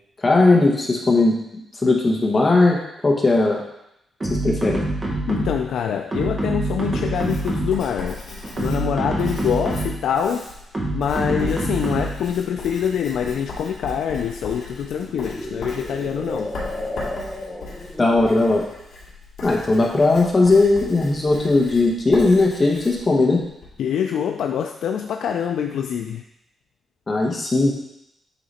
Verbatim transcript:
Carne? Vocês comem frutos do mar? Qual que é a... vocês preferem? Então, cara, eu até não sou muito chegado em frutos do mar. Meu namorado, ele gosta e tal, mas assim, não é a comida preferida dele, mas a gente come carne, saúde, tudo tranquilo, a gente não é vegetariano não. Da hora, da hora. Ah, então dá pra fazer um risoto de queijo, né? Queijo vocês comem, né? Queijo, opa, gostamos pra caramba, inclusive. Aí sim.